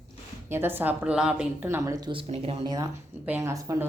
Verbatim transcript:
எதை சாப்பிட்லாம் அப்படின்ட்டு நம்மளே சூஸ் பண்ணிக்கிற வேண்டியதான். இப்போ எங்கள் ஹஸ்பண்ட்